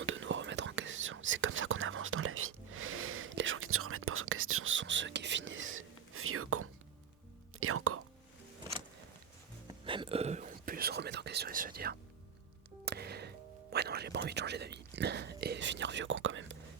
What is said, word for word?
de nous remettre en question. C'est comme ça qu'on avance dans la vie. Les gens qui ne se remettent pas en question sont ceux qui finissent vieux cons. Et encore. Même eux ont pu se remettre en question et se dire ouais non, j'ai pas envie de changer d'avis et finir vieux con quand même.